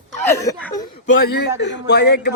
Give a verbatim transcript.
ਭਾਜੀ ਭਾਈ ਇੱਕ